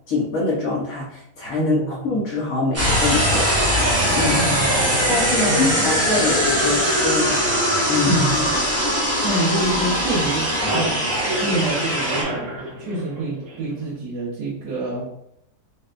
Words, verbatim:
紧绷的状态，才能控制好每个动作。嗯，但是呢，经常会有一些失误。嗯，那你这些确实，确实对对对自己的这个